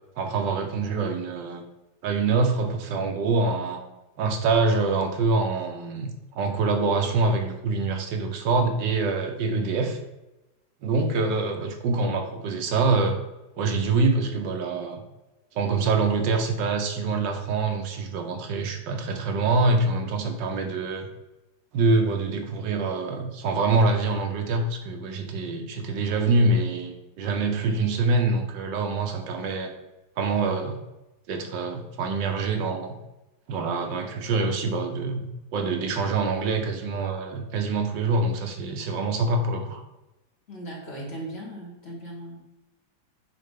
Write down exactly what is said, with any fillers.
Après avoir répondu à une, heu, à une offre pour faire en gros un un stage, heu, un peu en, mmh, en collaboration avec du coup l'université d'Oxford et heu, et E D F. Donc heu, bah, du coup quand on m'a proposé ça, heu, moi j'ai dit oui parce que, bah, là enfin comme ça l'Angleterre c'est pas si loin de la France, donc si je veux rentrer, je suis pas très, très loin et puis en même temps ça me permet de de, bah, de découvrir, heu, enfin vraiment la vie en Angleterre parce que, bah, j'étais j'étais déjà venu mais jamais plus d'une semaine donc heu, là au moins ça me permet vraiment, heu, d'être, heu, enfin immergé dans dans la dans la culture et aussi, bah, de ouais, de d'échanger en anglais quasiment, heu, quasiment tous les jours donc ça c'est c'est vraiment sympa pour le coup. Mmh, d'accord et tu aimes bien, heu, tu aimes bien